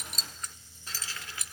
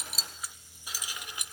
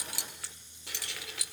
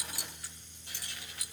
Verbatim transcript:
(no speech)